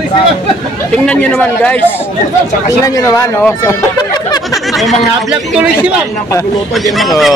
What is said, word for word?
Tingnan nyo naman guys. Tingnan nyo naman oh. Yung mga vlog tuloy si ma'am.